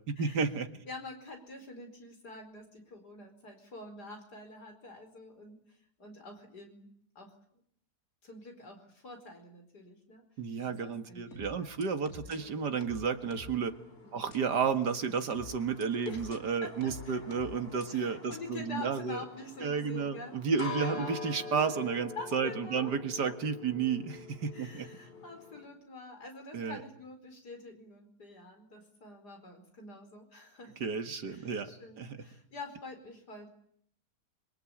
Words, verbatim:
Ja, man kann definitiv sagen, dass die Corona-Zeit Vor und Nachteile hatte, also und und auch eben auch zum Glück auch Vorteile natürlich, ne? Ja, Also, aus den garantiert. Ja, und früher wurde tatsächlich immer dann Situationen. gesagt in der Schule: „Ach, ihr Armen, dass ihr das alles so miterleben so äh, musstet, ne, und dass ihr Und das die so die Kinder haben's Jahre“, überhaupt nicht so ja gesehen, genau. gell? Wir und wir hatten richtig Spaß an der ganzen Zeit und waren wirklich so aktiv wie nie. Absolut wahr. Also, das kann Ja. ich nur bestätigen und bejahen. Das, äh, war bei uns genauso. Okay, schön, ja. Schön. Ja, freut mich voll.